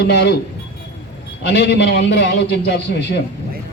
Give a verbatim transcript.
అనేది మనం అందరం ఆలోచించాల్సిన విషయం.